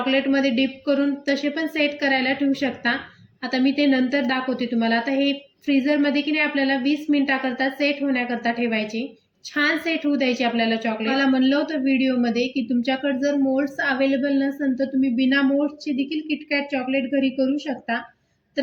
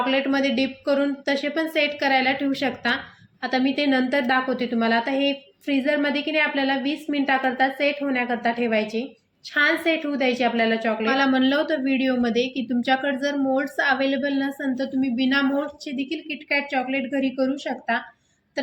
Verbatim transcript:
चॉकलेटमध्ये deep करून तसे पण सेट करायला ठेवू शकता। आता मी ते नंतर दाखवते तुम्हाला। आता हे फ्रीजरमध्ये की नाही आपल्याला वीस मिनिटाकरता सेट होण्याकरता ठेवायचे, छान सेट होऊ द्यायचे आपल्याला चॉकलेट। मला म्हणलं होतं व्हिडिओमध्ये की तुमच्याकडे जर मोल्ड्स अवेलेबल नसेल तर तुम्ही बिना मोल्ड्सचे देखील किटकॅट चॉकलेट घरी करू शकता।